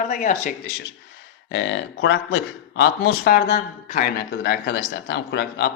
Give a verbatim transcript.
gerçekleşir. Ee, kuraklık atmosferden kaynaklıdır arkadaşlar. Tam kuraklık